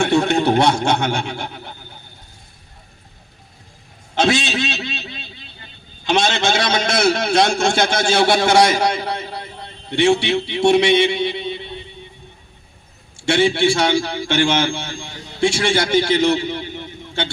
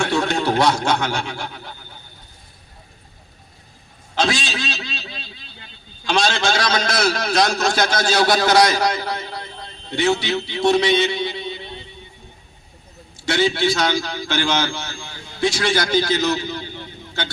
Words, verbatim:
टूटे तो वाह कहाँ लगेगा। अभी हमारे बगरा मंडल जानपुर चाचा जी अवगत कराए, रेवतीपुर में एक गरीब किसान परिवार, पिछड़े जाति के लोग